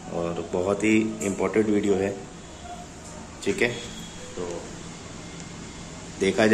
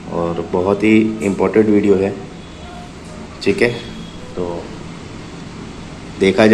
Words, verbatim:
और बहुत ही important video है, ठीक है। तो देखा